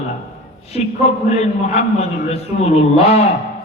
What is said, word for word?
শিক্ষক হলেন মুহাম্মদুর রাসূলুল্লাহ।